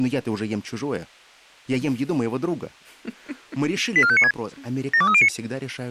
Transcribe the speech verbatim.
Но я-то уже ем чужое. Я ем еду моего друга. Мы решили этот вопрос. Американцы всегда решают